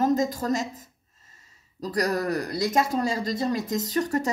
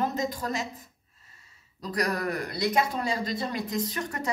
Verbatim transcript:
demande d'être honnête. Donc, euh, les cartes ont l'air de dire, mais t'es sûr que t'as